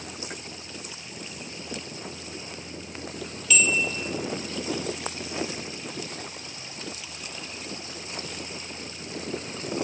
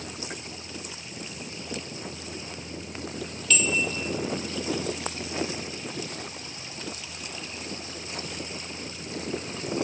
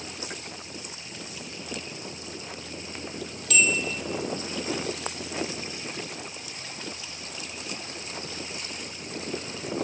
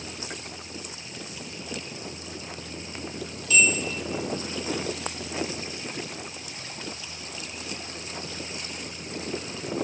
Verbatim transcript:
(no speech)